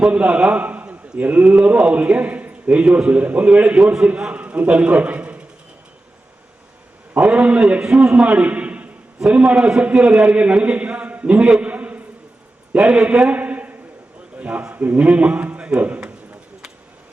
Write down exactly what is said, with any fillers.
ಬಂದಾಗ ಎಲ್ಲರೂ ಅವರಿಗೆ ಕೈ ಜೋಡಿಸಿದ್ದಾರೆ. ಒಂದು ವೇಳೆ ಜೋಡಿಸಿಲ್ಲ ಅಂತ ಅನ್ಕೊಳ್ಳಿ, ಅವರನ್ನ ಎಕ್ಸ್ಕ್ಯೂಸ್ ಮಾಡಿ ಸರಿ ಮಾಡೋ ಶಕ್ತಿ ಇರೋದು ಯಾರಿಗೆ? ನನಗೆ, ನಿಮಗೆ. ಯಾರಿಗೈತೆ? ನಿಮಗೆ ಮಾತ್ರ ಇರೋದು.